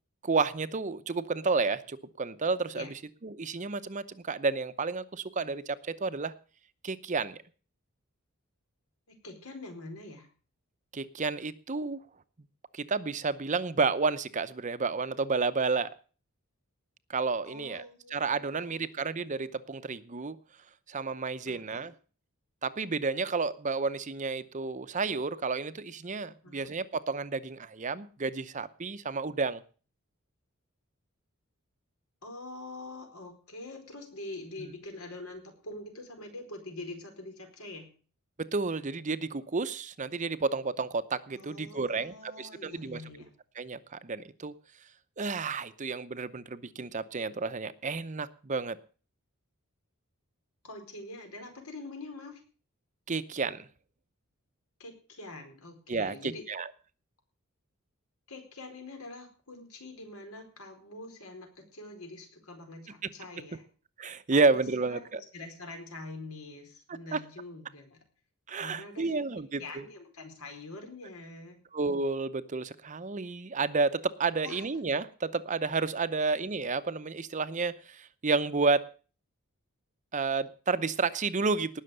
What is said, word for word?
Kuahnya tuh cukup kental ya, cukup kental, terus Iya. habis itu isinya macem-macem, Kak, dan yang paling aku suka dari capcay itu adalah kekian-nya. Eh, kekian yang mana ya? Kekian itu kita bisa bilang bakwan sih, Kak, sebenarnya, bakwan atau bala-bala. Kalau ini ya, Oh. secara adonan mirip karena dia dari tepung terigu sama Oke. maizena, tapi bedanya kalau bakwan isinya itu sayur, kalau ini tuh isinya Heeh. biasanya potongan daging ayam, gaji sapi, sama udang. Oh, oke, terus di Mmm. dibikin adonan tepung gitu sama dia buat dijadiin satu di capcay ya? Betul, jadi dia dikukus, nanti dia dipotong-potong kotak gitu, digoreng, habis Oh, itu nanti iya iya dimasukin ke iya. capcay-nya, Kak, dan itu, ah, itu yang bener-bener bikin capcay-nya tuh rasanya enak banget. Kuncinya adalah apa tadi namanya, maaf? Kekian. Kekian, oke. Iya, Jadi kekian. kekian ini adalah kunci di mana kamu si anak kecil jadi suka banget capcay ya? Iya, bener Pantesan banget, Kak. habis di restoran Chinese, bener juga. Karena kan Iya, begitu. kekian ya bukan sayurnya. Betul, betul sekali. Ada tetep ada Wah. ininya, tetep ada harus ada ini ya, apa namanya, istilahnya yang buat eee, terdistraksi dulu gitu.